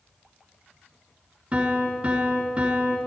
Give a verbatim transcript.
(no speech)